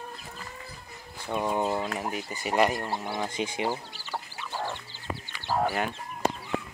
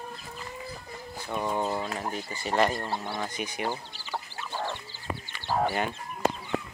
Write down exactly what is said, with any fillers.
So nandito sila yung mga sisiw. Ayan.